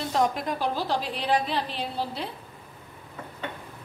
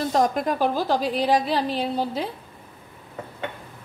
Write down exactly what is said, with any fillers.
অপেক্ষা করব। তবে এর আগে আমি এর মধ্যে